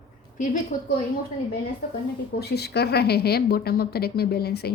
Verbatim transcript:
फिर भी खुद को इमोशनली बैलेंस तो करने की कोशिश कर रहे हैं. बॉटम ऑफ द डेक में बैलेंस है.